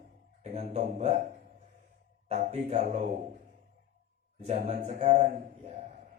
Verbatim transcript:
dengan tombak. Tapi kalau zaman sekarang ya